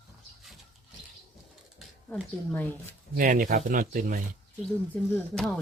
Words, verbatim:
นอนตื่นใหม่แม่นี่ครับก็นอนตื่นใหม่จะดื่มเต็มเรื่องก็เท่า